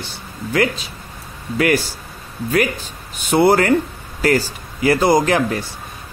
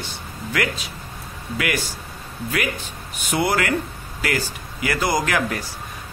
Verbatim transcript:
which base, which sour in taste. ये तो हो गया बेस.